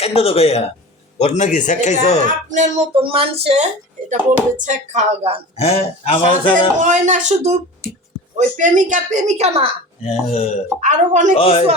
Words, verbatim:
কান্দা তো গাইয়া ওর নাকি শেখ খাইছো আপনার মতন মানুষে এটা বলবে শেখ খাওয়া গান হ্যাঁ আমার সাথে ময়না শুধু ওই প্রেমিকা প্রেমিকা না আরো অনেক কিছু